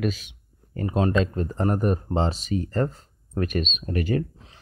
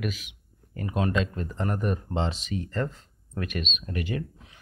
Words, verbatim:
It is in contact with another bar C F, which is rigid.